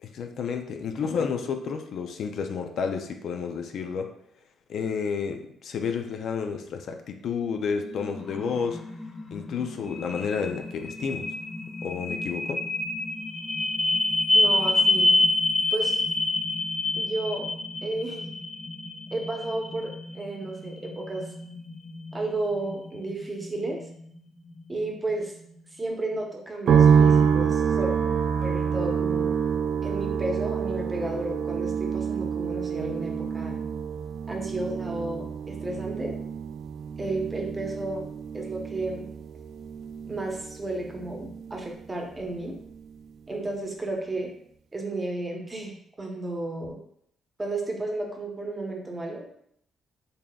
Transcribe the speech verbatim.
Exactamente. Incluso a nosotros, los simples mortales, si podemos decirlo, eh, se ve reflejado en nuestras actitudes, tonos de voz, incluso la manera en la que vestimos. ¿O me equivoco? No, así, pues yo eh, he pasado por, eh, no sé, épocas algo difíciles y pues siempre noto cambios físicos, sobre todo como en mi peso. A mí me pega duro cuando estoy pasando como, no sé, alguna época ansiosa o estresante. El, el peso es lo que más suele como afectar en mí. Entonces creo que es muy evidente cuando, cuando estoy pasando como por un momento malo.